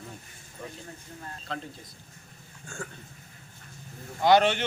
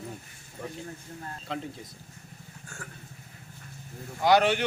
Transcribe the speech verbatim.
okay continue చేశారు ఆ రోజు